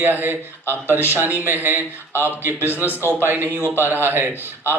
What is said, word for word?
क्या है, आप परेशानी में हैं, आपके बिजनेस का उपाय नहीं हो पा रहा है, आप